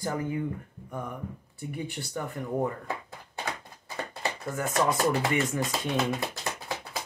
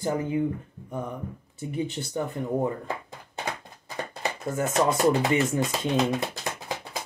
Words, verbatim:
telling you uh, to get your stuff in order. Because that's also the business king.